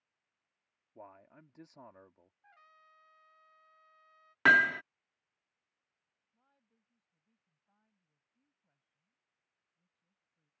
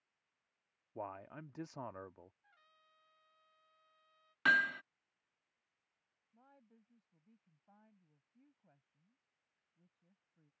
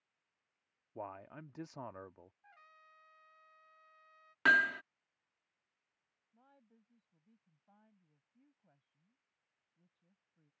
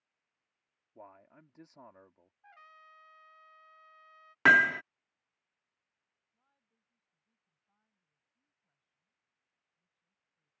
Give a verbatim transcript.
Why, I'm dishonorable. My business will be confined to a few questions, which, if